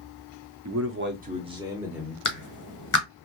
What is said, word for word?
He would have liked to examine him